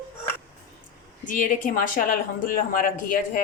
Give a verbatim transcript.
जी ये देखिए माशाल्लाह अल्हम्दुलिल्लाह हमारा घिया जो है